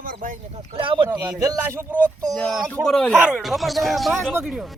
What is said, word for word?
અમાર બાઈક ને કાક આમ ડીઝલ લાશો પૂરો તો આમ થોડો હારો બાઈક બગડ્યો